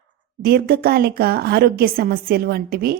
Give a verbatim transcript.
దీర్ఘకాలిక ఆరోగ్య సమస్యలు వంటివి